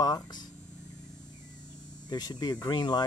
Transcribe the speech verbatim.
box. There should be a green light.